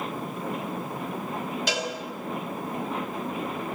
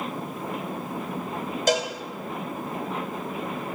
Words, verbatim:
(no speech)